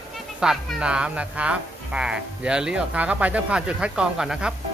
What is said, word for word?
สัตว์น้ำนะครับไปเดี๋ยวรีบออกทางเข้าไปจะผ่านจุดคัดกรองก่อนนะครับ